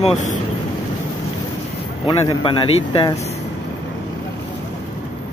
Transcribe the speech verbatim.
Tenemos unas empanaditas